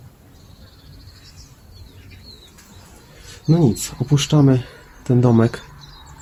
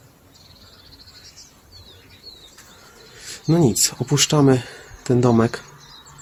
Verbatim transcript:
No nic, opuszczamy ten domek.